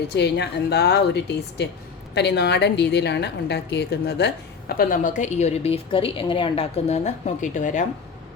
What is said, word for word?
വെച്ച് കഴിഞ്ഞാൽ എന്താ ഒരു ടേസ്റ്റ്. തനി നാടൻ രീതിയിലാണ് ഉണ്ടാക്കിയേക്കുന്നത്. അപ്പം നമുക്ക് ഈ ഒരു ബീഫ് കറി എങ്ങനെയാണ് ഉണ്ടാക്കുന്നതെന്ന് നോക്കിയിട്ട് വരാം.